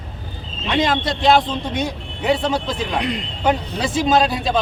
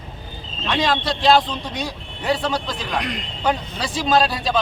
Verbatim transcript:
आणि आमचं ते असून तुम्ही गैरसमज पसरला. पण नशीब मराठ्यांच्या